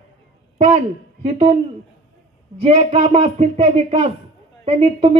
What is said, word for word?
पण इथून जे काम असतील ते विकास त्यांनी तुम्ही